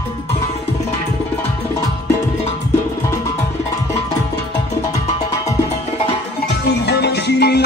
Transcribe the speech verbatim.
(no speech)